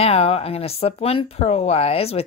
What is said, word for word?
Now I'm going to slip one purlwise with